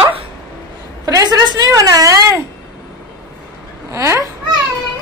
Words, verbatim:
Fresh fresh नहीं होना है, है?